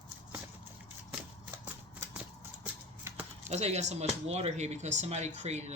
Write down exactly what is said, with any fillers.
That's why you got so much water here, because somebody created